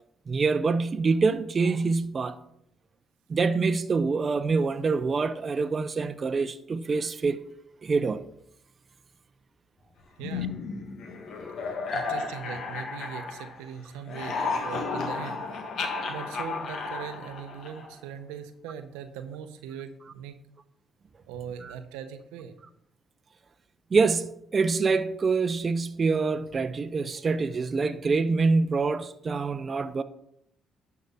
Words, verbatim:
near, but he didn't change his path. That makes the uh, me wonder what arrogance and courage to face faith head on. Yeah, interesting. Like maybe he accepted in some way in the end, but showed the courage and include surrender inspired that the most heroic or a tragic way. Yes, it's like uh, Shakespeare trage- uh, strategies, like great men brought down not by